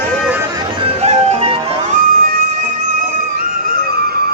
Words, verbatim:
(no speech)